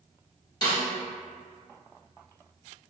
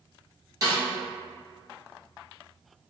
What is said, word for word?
(no speech)